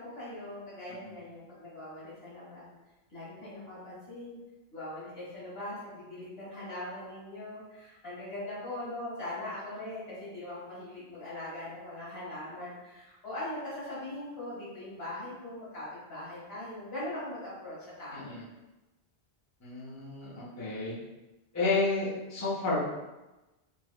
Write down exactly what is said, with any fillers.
Po kayo kagaya niyan yung 'pag nagwawalis sa labas, lagi tayong napapansin, nagwawalis kayo sa labas, nagdidilig ng halaman ninyo. Ang gaganda po 'no, sana ako rin kasi 'di naman ako mahilig mag-alaga ng mga halaman. O ayun, tas sasabihin ko, dito yung bahay ko, magkapit-bahay tayo, gano'n ako mag-approach sa tao. Mm. Hmm, okey. Eh, so far